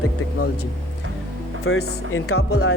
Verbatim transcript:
technology. First, in couple